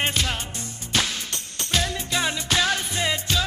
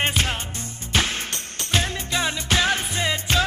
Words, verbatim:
ऐसा